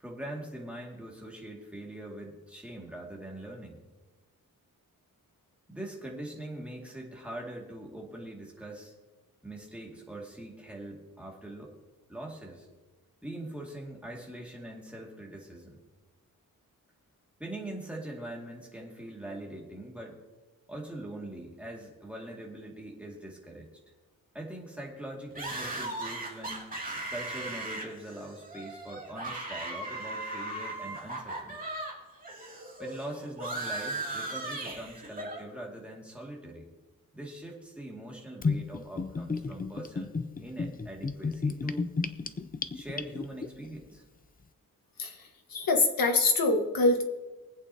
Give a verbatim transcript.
programs the mind to associate failure with shame rather than learning. This conditioning makes it harder to openly discuss mistakes or seek help after lo- losses, reinforcing isolation and self criticism. Winning in such environments can feel validating but also lonely as vulnerability is discouraged. I think psychological health improves when cultural narratives allow space for honest dialogue about failure and uncertainty. When loss is normalized, recovery becomes collective rather than solitary. This shifts the emotional weight of outcomes from personal inadequacy to shared human experience. Yes, that's true.